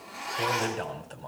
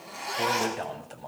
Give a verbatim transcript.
What are they done with the money?